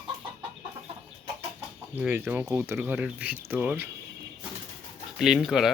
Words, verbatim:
এই যে আমার কবুতর ঘরের ভিতর ক্লিন করা।